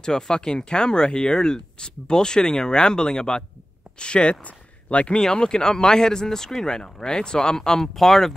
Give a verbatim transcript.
to a fucking camera here, just bullshitting and rambling about shit like me. I'm looking up, my head is in the screen right now, right? So I'm I'm part of